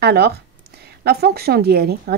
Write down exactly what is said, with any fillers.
alors la fonction ديالي